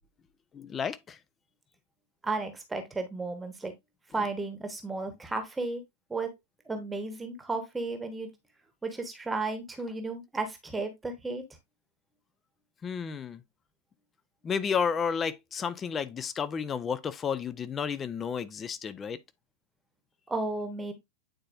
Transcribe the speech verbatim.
Like? Unexpected moments like finding a small cafe with amazing coffee when you which is trying to, you know, escape the heat. Hmm. Maybe, or, or like something like discovering a waterfall you did not even know existed, right? Or maybe